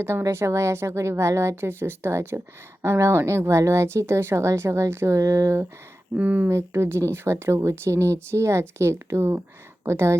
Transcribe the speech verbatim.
তোমরা সবাই আশা করি ভালো আছো, সুস্থ আছো। আমরা অনেক ভালো আছি। তো সকাল সকাল একটু জিনিসপত্র গুছিয়ে নিয়েছি। আজকে একটু কোথাও